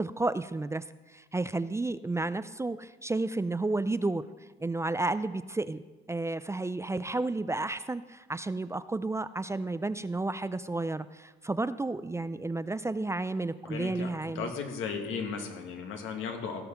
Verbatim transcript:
تلقائي في المدرسة، هيخلّيه مع نَفْسه شايف إن هو ليه دور، إنه على الأقل بيتسأل، آآ فهي هيحاول يبقى أحسن عشان يبقى قدوة، عشان ما يبانش إن هو حاجة صغيرة، فبرضه يعني المدرسة ليها عامل، يعني الكلية أنتِ ليها كنتِ عامل. قصدِك زي إيه مثلًا؟ يعني مثلًا ياخدوا